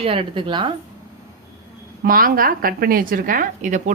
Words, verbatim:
Jar எடுத்துக்கலாம். மாங்காய் cut பண்ணி வச்சுருக்கேன், இதை போட்டு